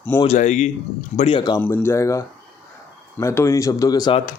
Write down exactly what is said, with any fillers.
मौज आएगी, बढ़िया काम बन जाएगा। मैं तो इन्हीं शब्दों के साथ